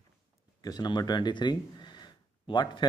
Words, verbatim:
Question number twenty-three. What